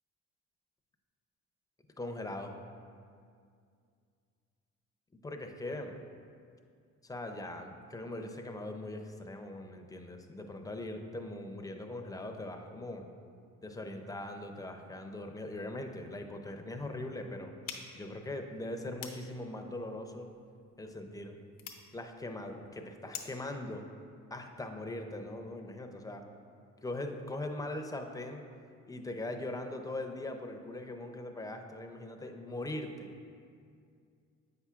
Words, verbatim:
Congelado. Porque es que, o sea, ya, creo que morirse quemado es muy extremo, ¿me entiendes? De pronto al irte mu- muriendo congelado te vas como desorientando, te vas quedando dormido. Y obviamente la hipotermia es horrible, pero yo creo que debe ser muchísimo más doloroso el sentir las quemaduras, que te estás quemando hasta morirte, ¿no? No, imagínate, o sea, coges, coges mal el sartén y te quedas llorando todo el día por el culo de quemón que te pegaste. Ahora imagínate morirte.